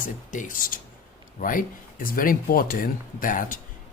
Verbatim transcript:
taste, right? It's very important that